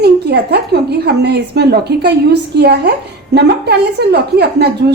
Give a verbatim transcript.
नहीं किया था क्योंकि हमने इसमें लौकी का यूज किया है। नमक डालने से लौकी अपना जूस